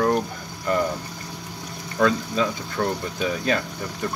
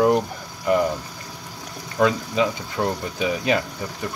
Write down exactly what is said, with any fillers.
probe, um, or not the probe, but the, yeah, the, the